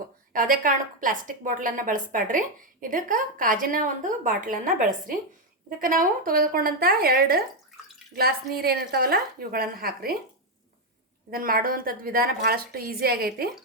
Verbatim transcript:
ಯಾವುದೇ ಕಾರಣಕ್ಕೂ ಪ್ಲಾಸ್ಟಿಕ್ ಬಾಟ್ಲನ್ನು ಬಳಸಬೇಡ್ರಿ. ಇದಕ್ಕೆ ಕಾಜಿನ ಒಂದು ಬಾಟ್ಲನ್ನು ಬಳಸ್ರಿ. ಇದಕ್ಕೆ ನಾವು ತೆಗೆದುಕೊಂಡಂಥ ಎರಡು ಗ್ಲಾಸ್ ನೀರು ಏನಿರ್ತಾವಲ್ಲ ಇವುಗಳನ್ನು ಹಾಕ್ರಿ. ಇದನ್ನು ಮಾಡುವಂಥದ್ದು ವಿಧಾನ ಭಾಳಷ್ಟು ಈಸಿ ಆಗೈತಿ.